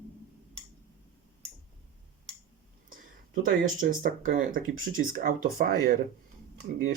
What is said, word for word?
Tutaj jeszcze jest taki, taki przycisk Auto Fire.